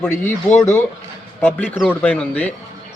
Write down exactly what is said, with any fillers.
ఇప్పుడు ఈ board public road పైన ఉంది.